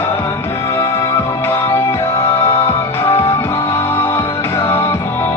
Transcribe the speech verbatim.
(no speech)